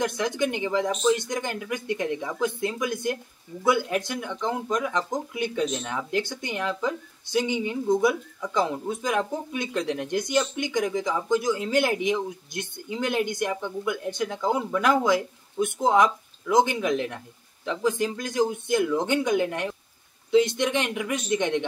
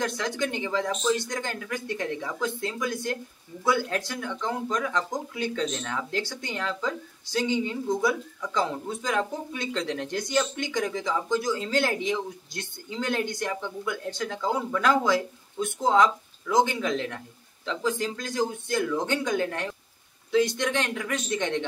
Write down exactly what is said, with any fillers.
Search करने के बाद आपको इस तरह का इंटरफेस दिखाई देगा। आपको सिंपल इसे गूगल एडसेंस अकाउंट पर आपको क्लिक कर देना है। आप देख सकते हैं यहाँ पर सिंगिंग इन गूगल अकाउंट, उस पर आपको क्लिक कर देना है। जैसे ही आप क्लिक करोगे तो आपको जो ईमेल आईडी है, उस जिस ईमेल आईडी से आपका गूगल एडसेंस अकाउंट बना हुआ है उसको आप लॉग इन कर लेना है। तो आपको सिंपली से उससे लॉग इन कर लेना है। तो इस तरह का इंटरफेस दिखाई देगा।